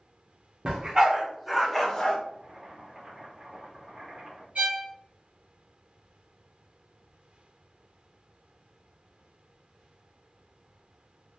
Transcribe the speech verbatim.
(no speech)